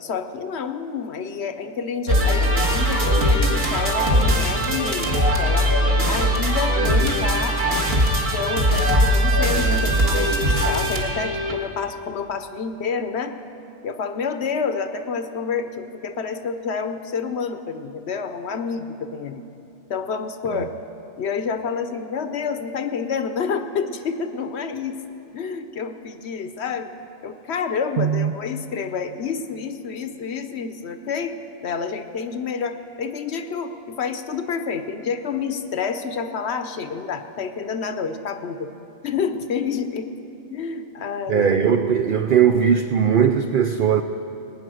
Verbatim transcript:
Só que não, aí a inteligência artificial ela não é até como eu passo, como eu passo o dia inteiro, né? E eu falo, meu Deus, eu até começo a converter, porque parece que eu já é um ser humano para mim, entendeu? Um amigo que eu tenho ali. Então vamos por. E eu já falo assim, meu Deus, não tá entendendo nada? Não é isso que eu pedi, sabe? Eu, caramba, eu vou e escrevo, é isso, isso, isso, isso, isso, ok? Ela já entende melhor. Tem dia que eu que faz tudo perfeito, tem dia que eu me estresso e já falo, ah, chega, não dá, não tá entendendo nada hoje, tá burro. Tem jeito. Ah, é, eu, eu tenho visto muitas pessoas